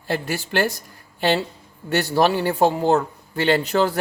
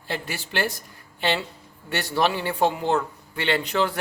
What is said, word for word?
at this place, and this non-uniform mode will ensure that